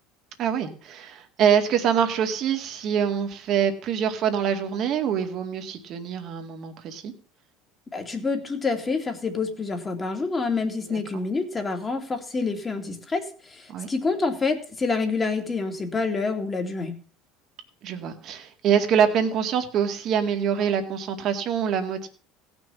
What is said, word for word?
Ah oui. Et est-ce que ça marche aussi si on fait plusieurs fois dans la journée ou il vaut mieux s'y tenir à un moment précis? Bah, tu peux tout à fait faire ces pauses plusieurs fois par jour, hein, même si ce n'est qu'une D'accord. minute, ça va renforcer l'effet anti-stress. Ce Oui, qui compte en fait, c'est la régularité, hein, c'est pas l'heure ou la durée. je vois. Et est-ce que la pleine conscience peut aussi améliorer la concentration ou la motivation?